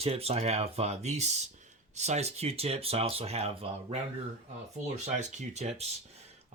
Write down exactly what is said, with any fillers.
tips. I have uh, these size Q-tips. I also have uh, rounder, uh, fuller size Q-tips.